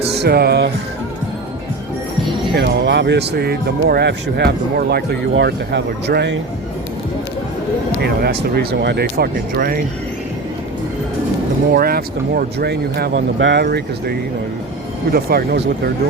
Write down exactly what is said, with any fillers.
It's, uh, you know, obviously the more apps you have, the more likely you are to have a drain. You know, that's the reason why they fucking drain. The more apps, the more drain you have on the battery, because they, you know, who the fuck knows what they're doing.